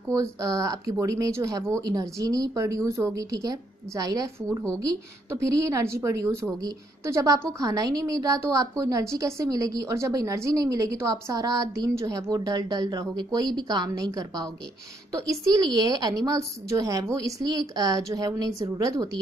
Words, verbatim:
को आपकी बॉडी में जो है वो एनर्जी नहीं प्रोड्यूस होगी, ठीक है। जाहिर है फूड होगी तो फिर ही एनर्जी प्रोड्यूस होगी। तो जब आपको खाना ही नहीं मिल रहा तो आपको एनर्जी कैसे मिलेगी, और जब एनर्जी नहीं मिलेगी तो आप सारा दिन जो है वो डल डल रहोगे, कोई भी काम नहीं कर पाओगे। तो इसीलिए एनिमल्स जो है वो इसलिए जो है उन्हें ज़रूरत होती है